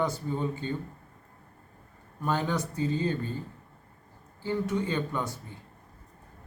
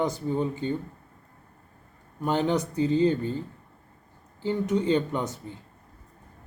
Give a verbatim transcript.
plus B whole cube minus three A B into A plus B